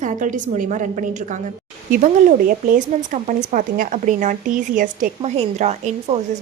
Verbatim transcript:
Faculties மூலிமா run பண்ணிகிட்ருக்காங்க. இவங்களுடைய பிளேஸ்மெண்ட்ஸ் கம்பெனிஸ் பார்த்திங்க அப்படின்னா டிசிஎஸ், டெக் மஹேந்திரா, இன்ஃபோசிஸ்,